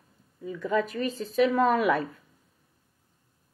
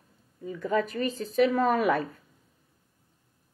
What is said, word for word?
Le gratuit, c'est seulement en live.